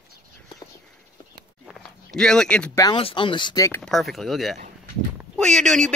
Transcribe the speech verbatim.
Yeah, look, it's balanced on the stick perfectly. Look at that. What are you doing, you